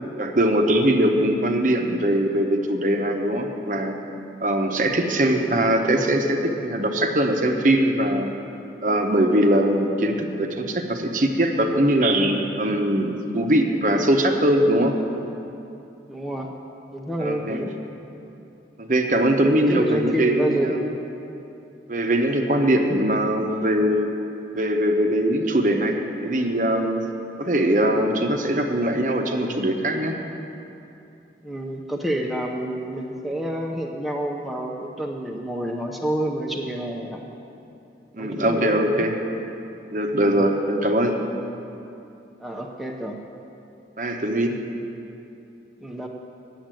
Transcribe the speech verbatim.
Cả Tường và Tuấn thì đều cùng quan điểm về về về chủ đề này đúng không? Là uh, sẽ thích xem à, sẽ sẽ sẽ thích đọc sách hơn là xem phim, và uh, bởi vì là kiến thức ở trong sách nó sẽ chi tiết và cũng như là um, thú vị và sâu sắc hơn đúng không? Đúng rồi. Đúng rồi. Ok, okay. Cảm ơn Tuấn Minh nhiều về những cái về về những cái quan điểm mà về về về về, về những chủ đề này. Thì uh, có thể uh, chúng ta sẽ gặp lại nhau ở trong một chủ đề khác nhé. Ừ, có thể là mình sẽ hẹn nhau vào cuối tuần để ngồi nói sâu hơn về chủ đề này. Ừ, ok ok được, được rồi, cảm ơn. À, ok rồi. Bye Tuấn Vy. Ừ, bye.